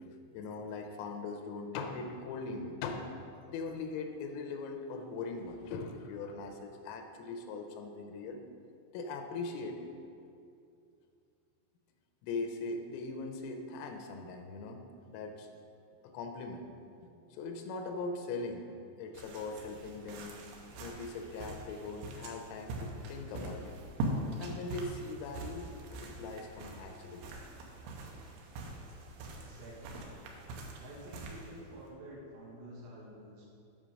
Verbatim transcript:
You know, like founders don't hate cold emails. They only hate irrelevant or boring ones. If your message actually solves something real, they appreciate it. They say they even say thanks sometimes, you know. That's a compliment. So it's not about selling, it's about helping them notice a gap they don't have time to think about it. And when they see value, replies come naturally. Exactly. I think people forget founders are humans too.